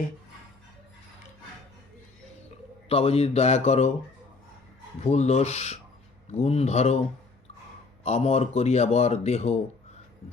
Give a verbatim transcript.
তবে যদি দয়া করো, ভুল দোষ গুণ ধরো, অমর করিয়া বর দেহ